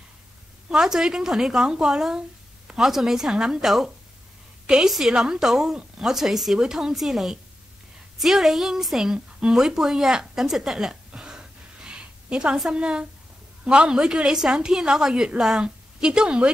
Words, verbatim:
我就已經同你講過啦，我仲未曾諗到，幾時諗到我隨時會通知你，只要你應承唔會背約咁就得啦。你放心啦，我唔會叫你上天攞個月亮，亦都唔會